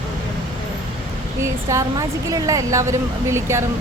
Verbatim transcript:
ഈ സ്റ്റാർ മാജിക്കിലുള്ള എല്ലാവരും വിളിക്കാറും